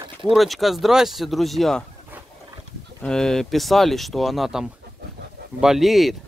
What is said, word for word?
Курочка, здрасте, друзья. Э, писали, что она там болеет.